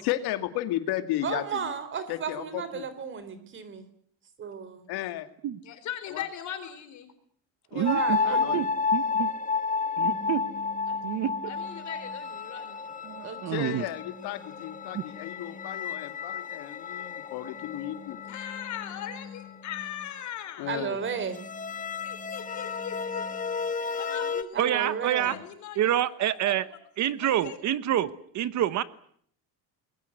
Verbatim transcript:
ṣé ẹ mọ̀ pé ní birthday ìyá mi kẹ̀kẹ́ ọkọ fún mi tẹ́lẹ̀ pé wọ́n ní kí mi so eh ṣé ó ní birthday mọ́mì yìí ni ó ní ẹ̀mí ní birthday lónìí rọ́ọ̀nì ṣé ẹ rí táàgì tí táàgì ẹ̀yin ló bá yọ ẹ̀ bá ẹ̀ rí ọ̀rẹ́ kí ló yín dùn. ọ̀rẹ́ mi alọ̀rẹ́ oya oya irọ́ intro intro intro ma